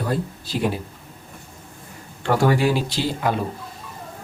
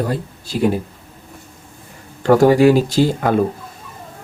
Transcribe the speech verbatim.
হয় শিখে নিন। প্রথমে দিয়ে নিচ্ছি আলু।